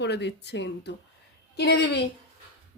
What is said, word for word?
করে দিচ্ছে কিন্তু কিনে দিবি